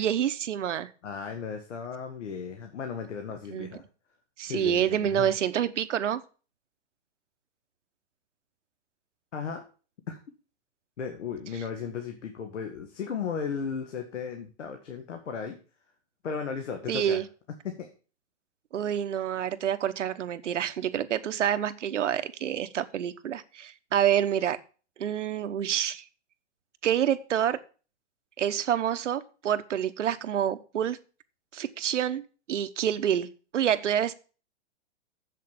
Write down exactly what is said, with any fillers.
Viejísima. Ay, no es tan vieja. Bueno, mentira, no, sí es Mm, vieja. Sí, sí, Sí, es sí, de mil vieja. novecientos y pico, ¿no? Ajá. De, uy, mil novecientos y pico, pues sí, como del setenta ochenta por ahí. Pero bueno, listo, te Sí. toca. Uy, no, a ver, te voy a corchar, no mentira. Yo creo que tú sabes más que yo de que esta película. A ver, mira, mm, uy, ¿qué director es famoso por películas como Pulp Fiction y Kill Bill? Uy, ya tú debes